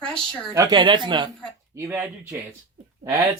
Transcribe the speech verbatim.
pressured. Okay, that's enough. Pre- You've had your chance. That's